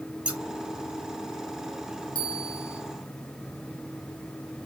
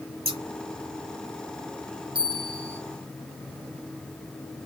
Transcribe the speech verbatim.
(no speech)